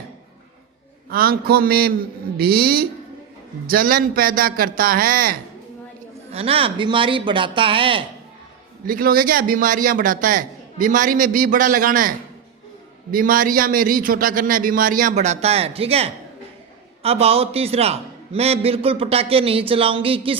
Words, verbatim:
आंखों में भी जलन पैदा करता है है ना, बीमारी बढ़ाता है। लिख लोगे क्या, बीमारियां बढ़ाता है। बीमारी में बी बड़ा लगाना है, बीमारियां में री छोटा करना है, बीमारियां बढ़ाता है। ठीक है। अब आओ तीसरा, मैं बिल्कुल पटाखे नहीं चलाऊंगी, किस